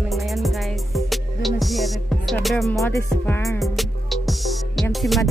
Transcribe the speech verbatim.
Ngayon guys, doon na siya sa Bermudez Farm. Yan si Madam.